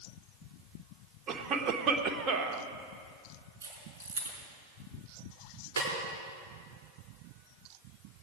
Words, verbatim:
(no speech)